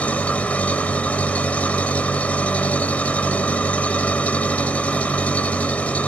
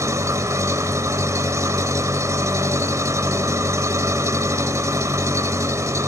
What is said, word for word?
(no speech)